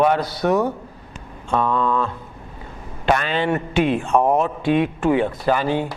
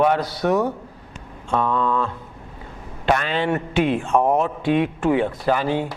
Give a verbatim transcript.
verso tan t और t to x यानी